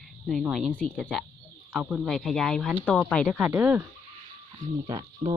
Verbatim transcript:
หน่อยๆยังสิก็จะเอาเพิ่นไว้ขยายพันธุ์ต่อไปเด้อค่ะเด้ออันนี้ก็บ่